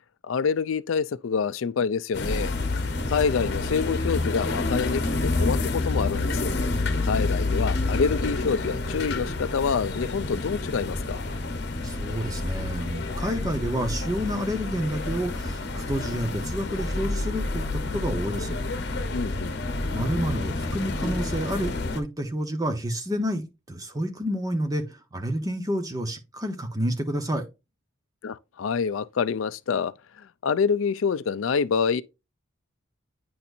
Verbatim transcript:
アレルギー対策が心配ですよね。海外の成分表示が分かりにくくて困ったこともあるんです。海外ではアレルギー表示や注意の仕方は日本とどう違いますか？そうですね。海外では主要なアレルゲンだけを太字や別枠で表示するといったことが多いです。うんうん。〇〇を含む可能性あるといった表示が必須でないというそういう国も多いので、アレルゲン表示をしっかり確認してください。あ、はい、わかりました。アレルギー表示がない場合、